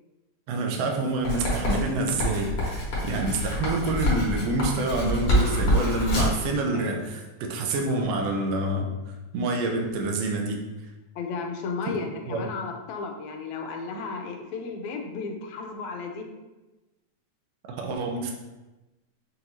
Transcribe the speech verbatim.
انا مش عارف هما مستحملينها ازاي. يعني استحملوا كل النجوم يشتغلوا عليهم دول ازاي، ولا المعفنة اللي بتحاسبهم على المية بنت اللذينة دي. ده مش المية، ده كمان على الطلب، يعني لو قال لها اقفلي الباب بيتحاسبوا على دي. اه